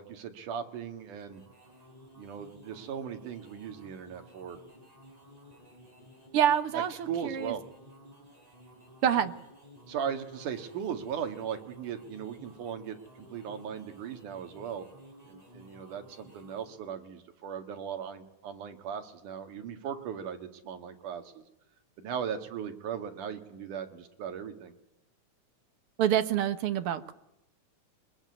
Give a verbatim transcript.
like you said, shopping and, you know, just so many things we use the internet for, Yeah, I was like also school as curious. well. Go ahead. Sorry, I was gonna say school as well, you know, like we can get, you know, we can full on get complete online degrees now as well. And, and you know, that's something else that I've used it for. I've done a lot of on- online classes now. Even before COVID, I did some online classes, but now that's really prevalent. Now you can do that in just about everything. But that's another thing about